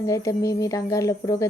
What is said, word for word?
అయితే మీ మీ రంగాల్లో పురోగతి